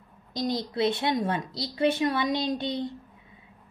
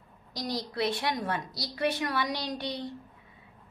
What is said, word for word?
In equation one. Equation one ఏంటి?